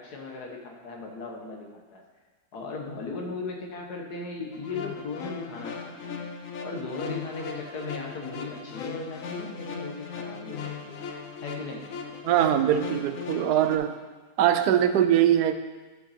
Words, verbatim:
Action वगैरह दिखाता है, बदला-वदला दिखाता है। और बॉलीवुड मूवी में क्या करते हैं, ये लोग दोनों दिखाना चाहते हैं और दोनों दिखाने के चक्कर में या तो मूवी अच्छी भी हो जाती है, खराब भी हो जाती है। है कि नहीं? हाँ, हाँ, बिल्कुल, बिल्कुल और आजकल देखो यही है